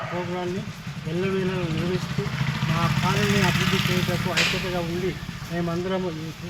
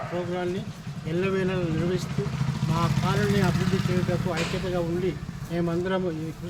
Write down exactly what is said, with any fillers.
ప్రోగ్రాన్ని ఎల్లవేళలా నిర్వహిస్తూ మా కాలనీ అభివృద్ధి చేయటకు ఐక్యతగా ఉండి మేమందరము ఈ